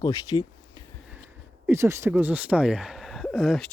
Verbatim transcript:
kości i coś z tego zostaje.